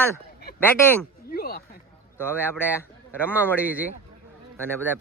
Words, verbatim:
batting તો હવે આપણે રમવા મળીએ છીએ અને બધા